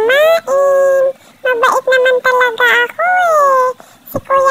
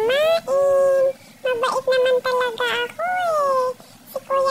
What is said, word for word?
Main. Mabait naman talaga ako eh. Si Kuya